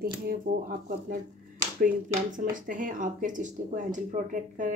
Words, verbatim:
हैं वो आपका अपना ट्विन फ्लेम समझते हैं, आपके रिश्ते को एंजल प्रोटेक्ट कर